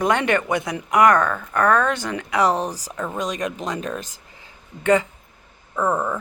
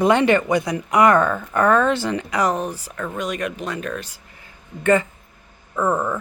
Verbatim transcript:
blend it with an R. R's and L's are really good blenders. G, er.